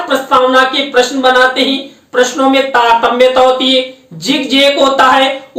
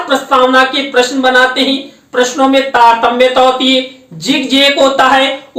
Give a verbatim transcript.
प्रस्तावना के प्रश्न बनाते हैं, प्रश्नों में तारतम्यता होती है, जिग जैग होता है,